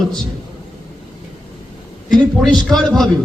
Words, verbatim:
হচ্ছে তিনি পরিষ্কারভাবে